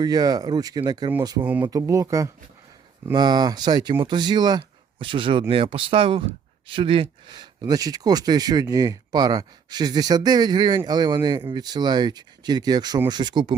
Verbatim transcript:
Я ручки на кермо свого мотоблока на сайті Мотозіла. Ось уже одне я поставив сюди. Значить, коштує сьогодні пара шістдесят дев'ять гривень, але вони відсилають тільки якщо ми щось купимо